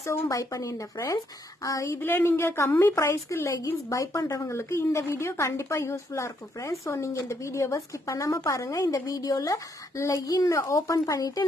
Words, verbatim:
By பண்ணிருந்தேன் friends. இதுல நீங்க கம்மி பிரைஸ்க்கு லெகின்ஸ் பை பண்றவங்களுக்கு இந்த வீடியோ கண்டிப்பா யூஸ்ஃபுல்லா இருக்கும் ஃப்ரெண்ட்ஸ். சோ நீங்க இந்த வீடியோவை ஸ்கிப் பண்ணாம பாருங்க. இந்த வீடியோல லெகின் ஓபன் பண்ணிட்டு